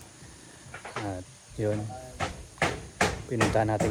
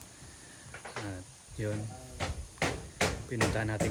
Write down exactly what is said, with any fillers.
At yun, pinunta natin